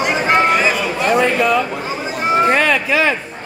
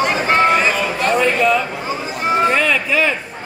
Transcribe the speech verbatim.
There we go. Good, good.